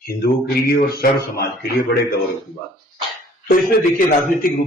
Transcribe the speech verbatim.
हिंदुओं के लिए और सर्व समाज के लिए बड़े गौरव की बात। तो इसमें देखिए राजनीतिक रूप